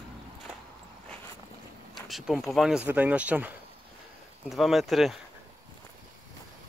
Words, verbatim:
przy pompowaniu z wydajnością dwa metry